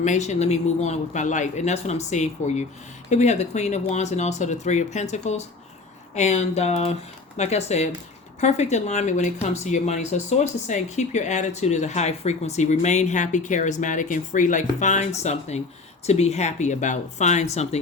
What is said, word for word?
information. Let me move on with my life. And that's what I'm seeing for you. Here we have the Queen of Wands and also the Three of Pentacles. And uh, like I said, perfect alignment when it comes to your money. So Source is saying keep your attitude at a high frequency. Remain happy, charismatic, and free. Like find something to be happy about. Find something.